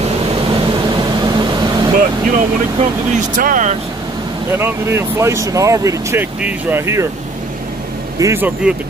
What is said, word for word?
But, you know, when it comes to these tires and under the inflation, I already checked these right here. These are good to